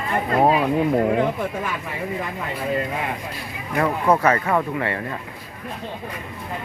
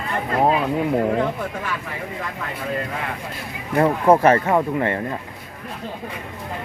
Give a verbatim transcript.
อ๋อนี่หมูเราเปิดตลาดใหม่ก็มีร้านใหม่มาเลยนะแล้วก็ขายข้าวตรงไหนอ่ะเนี่ย